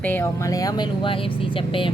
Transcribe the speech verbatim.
แปลออกมาแล้วไม่รู้ว่า เอฟ ซี จะแปล